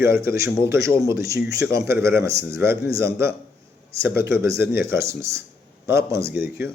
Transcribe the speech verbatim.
Bir arkadaşım voltaj olmadığı için yüksek amper veremezsiniz. Verdiğiniz anda sepatör bezlerini yakarsınız. Ne yapmanız gerekiyor?